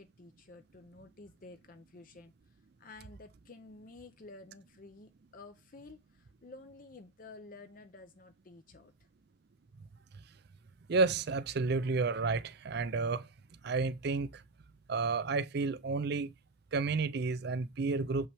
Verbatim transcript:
teacher to notice their confusion, and that can make learning free uh, feel lonely if the learner does not teach out. Yes, absolutely, you're right. And uh, I think uh, I feel only communities and peer group